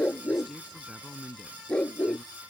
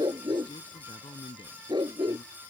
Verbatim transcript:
Devil Mendez.